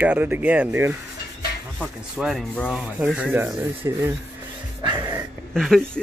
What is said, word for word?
back at it again, dude. I'm fucking sweating, bro. Like Let me crazy. see that. Let me see, dude. Let me see.